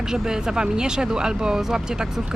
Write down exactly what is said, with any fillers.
żeby za Wami nie szedł, albo złapcie taksówkę